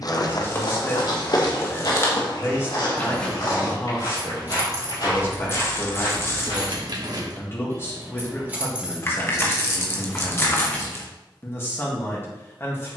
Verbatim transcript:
Place the icon on the half screen, goes back to the right screen, and looks with repugnance at it in companions in the sunlight and